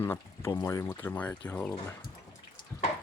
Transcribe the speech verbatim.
По-моєму, тримає ті голуби.